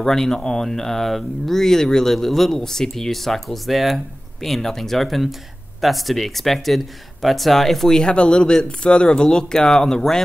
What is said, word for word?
running on uh, really, really little C P U cycles there, being nothing's open. That's to be expected. But uh, if we have a little bit further of a look uh, on the RAM